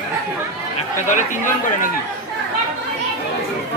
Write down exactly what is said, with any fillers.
একটা দলে তিনজন করে নাকি?